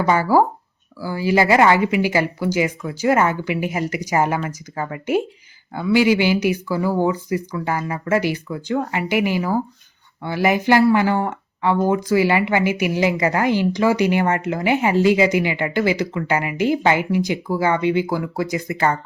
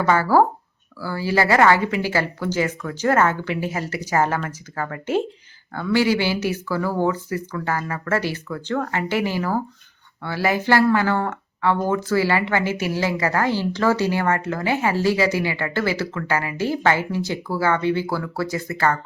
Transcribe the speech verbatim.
భాగం ఇలాగా రాగి పిండి కలుపుకుని చేసుకోవచ్చు. రాగి పిండి హెల్త్కి చాలా మంచిది కాబట్టి మీరు ఇవేం తీసుకోను ఓట్స్ తీసుకుంటా అన్నా కూడా తీసుకోవచ్చు. అంటే నేను లైఫ్ లాంగ్ మనం ఆ ఓట్స్ ఇలాంటివన్నీ తినలేం కదా, ఇంట్లో తినే వాటిలోనే హెల్దీగా తినేటట్టు వెతుక్కుంటానండి. బయట నుంచి ఎక్కువగా అవి ఇవి కొనుక్కొచ్చేసి కాకుండా